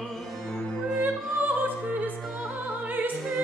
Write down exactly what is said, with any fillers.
(no speech)